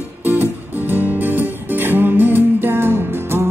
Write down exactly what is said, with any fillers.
(no speech)